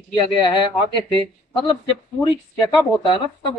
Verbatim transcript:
किया गया है आगे से, मतलब जब पूरी चेकअप होता है ना तब